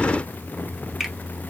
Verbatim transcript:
(no speech)